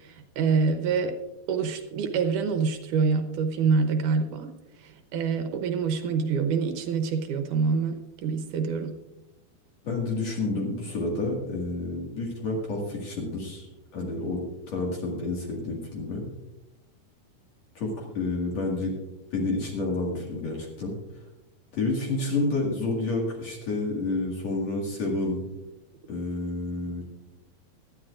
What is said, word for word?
Eee, ve oluş bir evren oluşturuyor yaptığı filmlerde galiba. Eee, o benim hoşuma giriyor. Beni içine çekiyor tamamen gibi hissediyorum. Ben de düşündüm bu sırada. Ee, büyük ihtimal Pulp Fiction'dır. Hani o Tarantino'nun en sevdiğim filmi. Çok e, bence beni içinden alan bir film gerçekten. David Fincher'ın da Zodiac, işte e, sonra Seven, e,